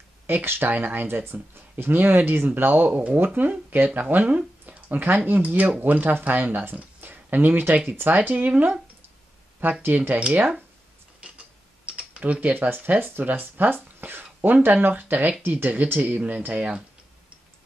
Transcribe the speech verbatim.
Ecksteine einsetzen. Ich nehme diesen blau-roten, gelb nach unten und kann ihn hier runterfallen lassen. Dann nehme ich direkt die zweite Ebene, packe die hinterher, drücke die etwas fest, sodass es passt und dann noch direkt die dritte Ebene hinterher.